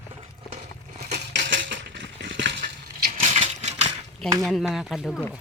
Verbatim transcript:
Ganyan mga kadugo.